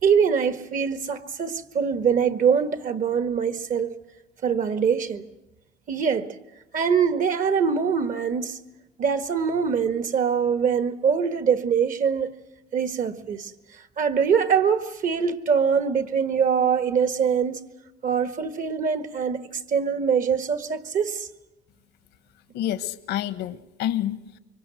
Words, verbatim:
Even I feel successful when I don't abandon myself for validation. Yet, and there are a moments, there are some moments uh, when old definition resurface. Uh, do you ever feel torn between your innocence or fulfillment and external measures of success? Yes, I do. And